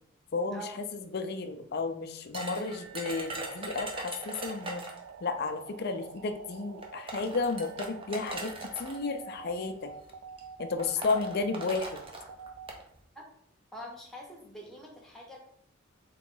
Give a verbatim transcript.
فهو مش حاسس بغيره، او مش ممرش ب- بضيقه تحسسه انه لا، على فكره اللي في ايدك دي حاجه مرتبط بيها حاجات كتير في حياتك، انت باصص لها من جانب واحد. هو مش حاسس بقيمة الحاجة